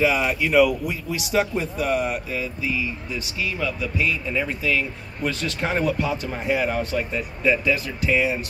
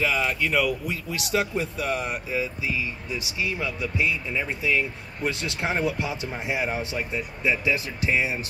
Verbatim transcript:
Uh, you know, we, we stuck with uh, uh, the the scheme of the paint and everything was just kind of what popped in my head. I was like, that, that desert tan